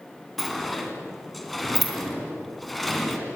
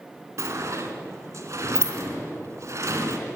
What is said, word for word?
(no speech)